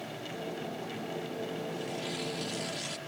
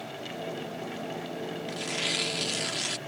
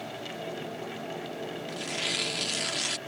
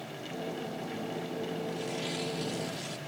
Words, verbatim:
(no speech)